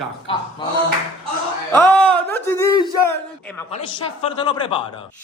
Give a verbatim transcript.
Ah, ah, ah, non si dice! Eh, ma quale chef te lo prepara?